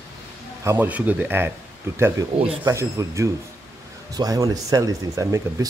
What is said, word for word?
how much sugar they add to tell people, oh, yes. Special for Jews. So I want to sell these things. I make a business.